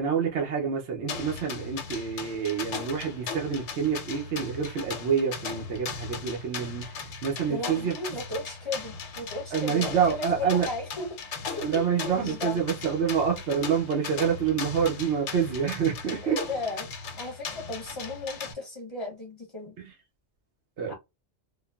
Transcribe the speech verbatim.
انا اقول لك على حاجه، مثلا انت مثلا انت يعني الواحد بيستخدم الكيمياء في ايه في غير في الادويه في المنتجات الحاجات دي، لكن مثلا الفيزياء انا ماليش دعوه، انا لا ماليش دعوه بالفيزياء، بستخدمها اكتر. اللمبه اللي شغاله طول النهار دي ما فيزياء. على فكره طب الصابون اللي انت بتغسل بيها ايديك دي كام؟